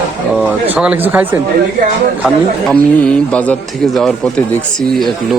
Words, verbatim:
সকালে কিছু খাইছেন? খাননি? আমি বাজার থেকে যাওয়ার পথে দেখছি এক লোক